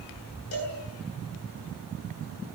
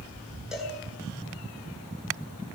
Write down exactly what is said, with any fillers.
(no speech)